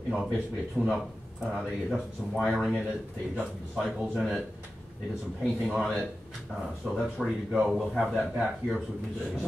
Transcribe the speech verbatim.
you know, basically a tune-up. Uh, they adjusted some wiring in it, they adjusted the cycles in it, they did some painting on it, uh, so that's ready to go. We'll have that back here so we can use it